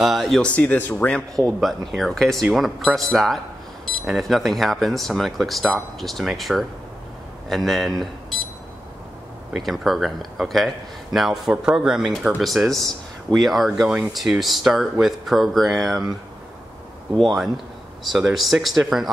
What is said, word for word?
uh, you'll see this ramp hold button here, okay? So you want to press that, and if nothing happens, I'm going to click stop just to make sure, and then we can program it, okay? Now for programming purposes, we are going to start with program one. So there's six different